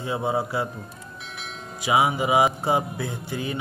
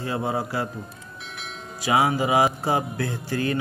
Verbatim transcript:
वाबरकातुहू। चांद रात का बेहतरीन